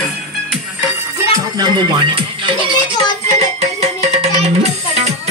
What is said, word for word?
Top number one.